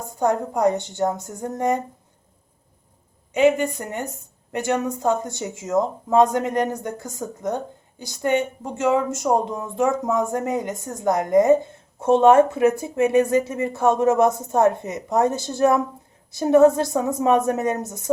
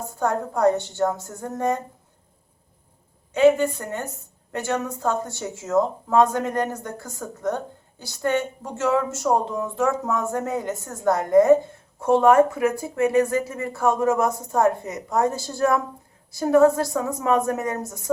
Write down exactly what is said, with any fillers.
tarifi paylaşacağım sizinle. Evdesiniz ve canınız tatlı çekiyor. Malzemeleriniz de kısıtlı. İşte bu görmüş olduğunuz dört malzeme ile sizlerle kolay, pratik ve lezzetli bir kalbura bastı tarifi paylaşacağım. Şimdi hazırsanız malzemelerimizi